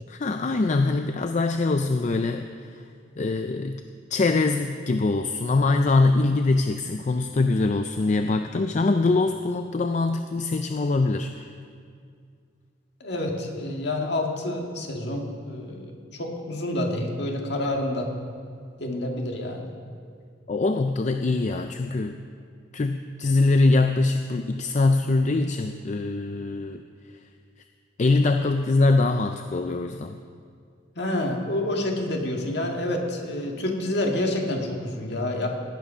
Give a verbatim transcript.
Ha, aynen, hani, biraz daha şey olsun böyle, eee, çerezlik gibi olsun ama aynı zamanda ilgi de çeksin, konusu da güzel olsun diye baktığım için ama The Lost bu noktada mantıklı bir seçim olabilir. Evet, e, yani altı sezon e, çok uzun da değil. Böyle kararında denilebilir yani. O o noktada iyi ya çünkü Türk dizileri yaklaşık bir iki saat sürdüğü için, eee, elli dakikalık diziler daha mantıklı oluyor o yüzden. He, o, o şekilde diyorsun. Yani evet, e, Türk diziler gerçekten çok uzun ya. Ya